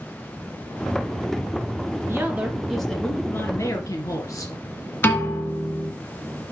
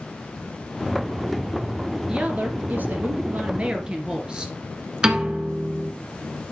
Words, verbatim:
The other is the Hoop by American horse.